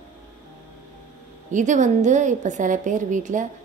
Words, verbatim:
இது வந்து இப்போ சில பேர் வீட்டில்